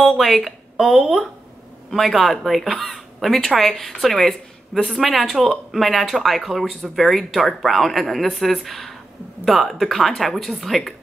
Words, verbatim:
like, oh my god, like let me try. So anyways, this is my natural my natural eye color, which is a very dark brown, and then this is the the contact, which is like